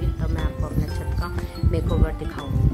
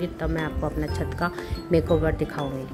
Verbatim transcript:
तब मैं आपको अपना छत का मेकओवर दिखाऊंगी।